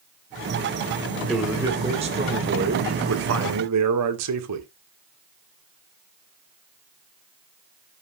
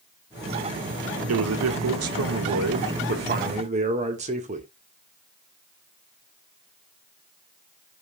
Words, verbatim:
It was a difficult struggle voyage, but finally they arrived safely.